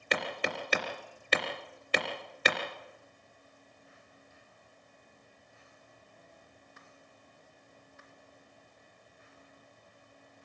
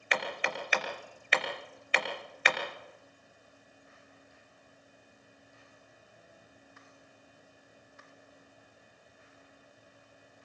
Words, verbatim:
(no speech)